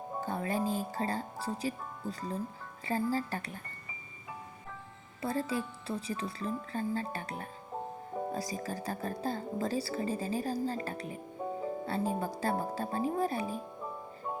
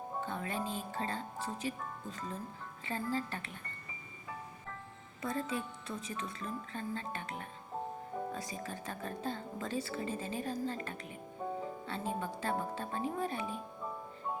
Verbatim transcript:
कावळ्याने खडा चोचीत उचलून रानात टाकला. परत एक चोचीत उचलून रानात टाकला. असे करता करता बरेच खडे त्याने रानात टाकले आणि बघता बघता पाणी वर आले.